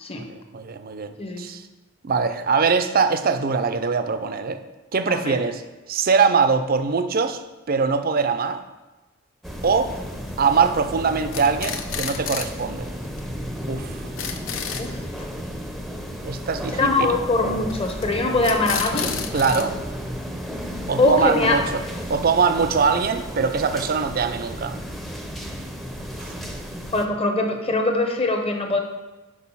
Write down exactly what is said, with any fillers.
Sí. Muy bien, muy bien. Sí. Vale, a ver, esta, esta es dura la que te voy a proponer, ¿eh? ¿Qué prefieres? ¿Ser amado por muchos, pero no poder amar? ¿O amar profundamente a alguien que no te corresponde? Uf. Esta es difícil. Ser amado por muchos, pero yo no poder amar a nadie. Claro. O tú, amar mucho, o tú amar mucho a alguien, pero que esa persona no te ame nunca. Bueno, pues creo que, creo que prefiero que no,